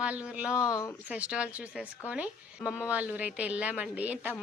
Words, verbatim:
వాళ్ళ ఊర్లో ఫెస్టివల్ చూసేసుకొని అమ్మమ్మ వాళ్ళ ఊరైతే వెళ్ళామండి.